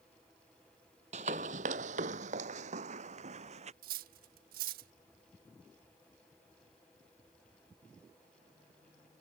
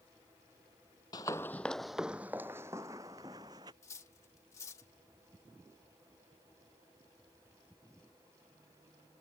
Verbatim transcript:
(no speech)